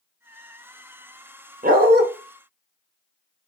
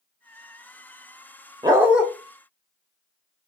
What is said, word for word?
(no speech)